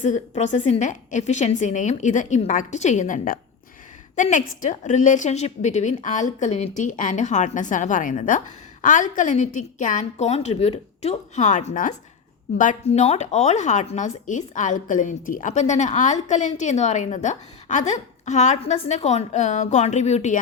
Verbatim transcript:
പ്രോസസ്സിൻ്റെ എഫിഷ്യൻസിനെയും ഇത് ഇമ്പാക്റ്റ് ചെയ്യുന്നുണ്ട്. Then next relationship between alkalinity and hardness ആണ് പറയുന്നത്. Alkalinity can contribute to hardness but not all hardness is alkalinity. അപ്പോൾ എന്താണ് alkalinity എന്ന് പറയുന്നത്? അത് ഹാർഡ്നെസ്സിനെ കോൺ കോൺട്രിബ്യൂട്ട് ചെയ്യാൻ